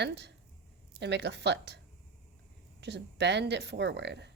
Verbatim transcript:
and make a foot. Just bend it forward.